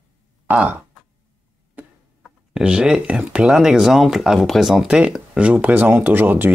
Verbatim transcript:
Ah, j'ai plein d'exemples à vous présenter. Je vous présente aujourd'hui